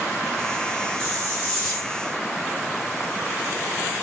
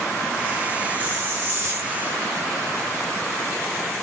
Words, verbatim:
(no speech)